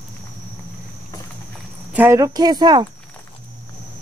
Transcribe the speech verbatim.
자, 이렇게 해서